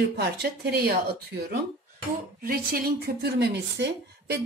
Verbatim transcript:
Bir parça tereyağı atıyorum. Bu reçelin köpürmemesi ve